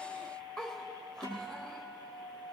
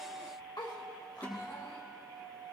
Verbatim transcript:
(no speech)